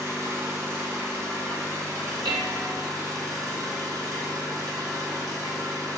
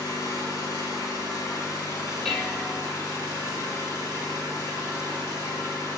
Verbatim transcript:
(no speech)